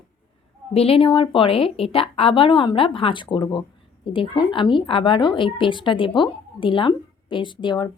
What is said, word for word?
বেলে নেওয়ার পরে এটা আবারও আমরা ভাঁজ করব। দেখুন আমি আবারও এই পেস্টটা দেব, দিলাম। পেস্ট দেওয়ার